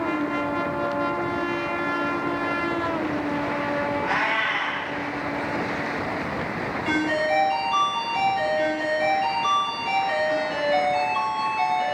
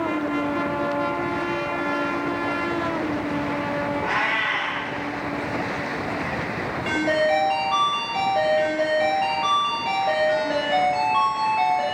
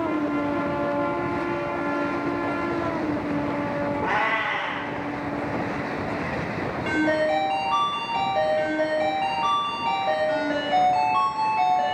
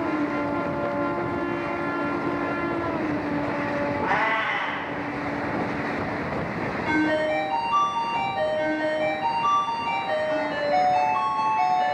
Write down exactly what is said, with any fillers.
(no speech)